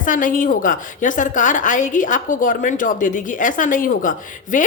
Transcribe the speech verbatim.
ऐसा नहीं होगा, या सरकार आएगी आपको गवर्नमेंट जॉब दे देगी, ऐसा नहीं होगा। वे